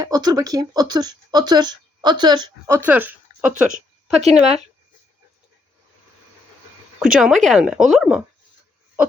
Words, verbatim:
Otur bakayım. Otur. Otur. Otur. Otur. Otur. Patini ver. Kucağıma gelme. Olur mu?